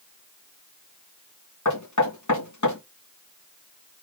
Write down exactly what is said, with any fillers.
(no speech)